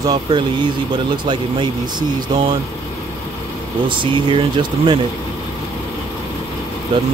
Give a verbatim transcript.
It's all fairly easy, but it looks like it may be seized on. We'll see here in just a minute. Doesn't